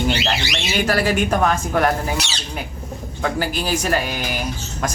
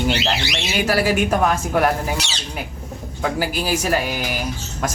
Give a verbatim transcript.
Ingay dahil maingay talaga dito kasi wala na na yung mga ringneck. Pag nag-ingay sila eh, mas